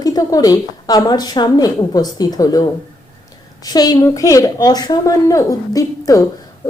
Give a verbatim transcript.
আলোকিত করে আমার সামনে উপস্থিত হলো। সেই মুখের অসামান্য উদ্দীপ্ত